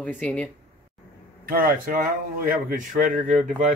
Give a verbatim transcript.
We'll be seeing you. Alright, so I don't really have a good shredder device.